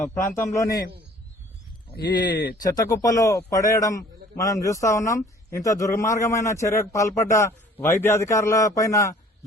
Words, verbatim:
ప్రాంతంలోని ఈ చెత్త కుప్పలో పడేయడం మనం చూస్తా ఉన్నాం. ఇంత దుర్మార్గమైన చర్యకు పాల్పడ్డ వైద్య అధికారుల పైన